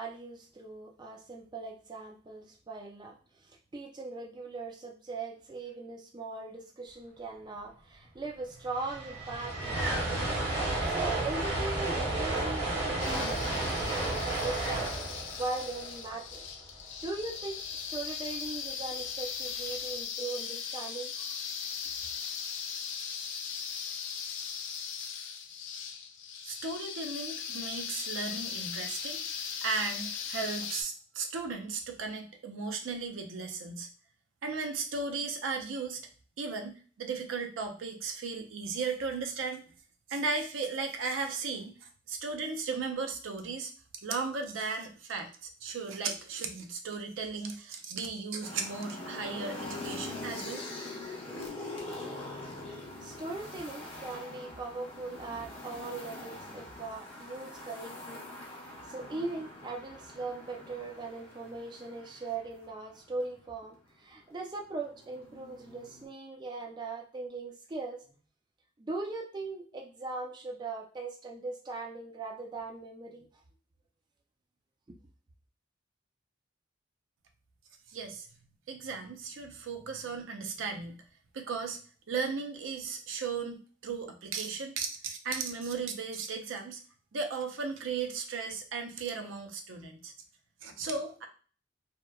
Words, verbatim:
values through uh, simple examples while uh, teaching regular subjects. Even a small discussion can uh, leave a strong impact. So, while learning matters. Do you think storytelling is an effective way to improve understanding? Storytelling makes learning interesting and helps students to connect emotionally with lessons. And when stories are used, even the difficult topics feel easier to understand. And I feel like I have seen students remember stories longer than facts. Should like should storytelling be used more higher education as well? Storytelling can be powerful at all levels if uh, used correctly. So even adults learn better when information is shared in uh, story form. This approach improves listening and uh, thinking skills. Do you think exams should uh, test understanding rather than memory? Yes, exams should focus on understanding because learning is shown through application and memory based exams they often create stress and fear among students. So